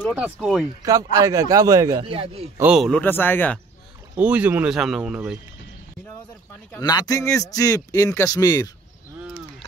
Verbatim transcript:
lotus कोई कब आएगा कब आएगा ओ लोटस आएगा ওই যে মনে সামনে মনে ভাই nothing is chip in Kashmir